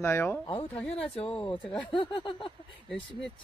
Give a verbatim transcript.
나요? 아우 당연하죠. 제가 열심히 했죠.